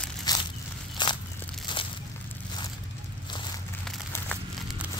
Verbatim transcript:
(no speech)